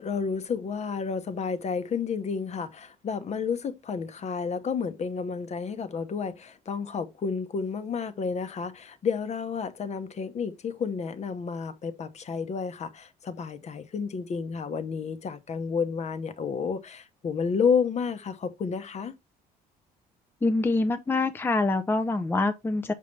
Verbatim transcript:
เรารู้สึกว่าเราสบายใจขึ้นจริงๆค่ะแบบมันรู้สึกผ่อนคลายแล้วก็เหมือนเป็นกำลังใจให้กับเราด้วยต้องขอบคุณคุณมากๆเลยนะคะเดี๋ยวเราอะจะนำเทคนิคที่คุณแนะนำมาไปปรับใช้ด้วยค่ะสบายใจขึ้นจริงๆค่ะวันนี้จากกังวลมาเนี่ยโอ้โฮมันโล่งมากค่ะขอบคุณนะคะยินดีมากๆค่ะแล้วก็หวังว่าคุณจะ